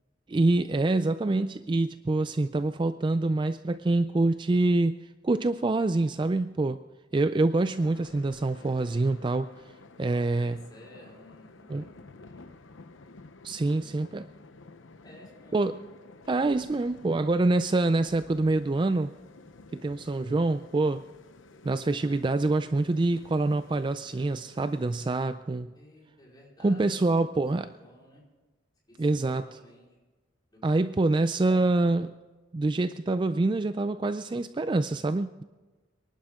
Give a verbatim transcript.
E é, exatamente. E, tipo, assim, tava faltando mais pra quem curte, curte um forrozinho, sabe? Pô, eu, eu gosto muito, assim, de dançar um forrozinho e tal. É, um- sim, sim. Pô, é isso mesmo, pô. Agora nessa, nessa época do meio do ano, que tem o São João, pô, nas festividades eu gosto muito de colar numa palhocinha, sabe? Dançar com, com o pessoal, pô. É, exato. Aí, pô, nessa. Do jeito que tava vindo, eu já tava quase sem esperança, sabe?